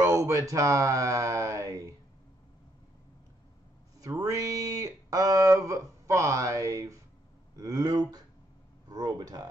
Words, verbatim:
Robitaille. Three of five, Luc Robitaille.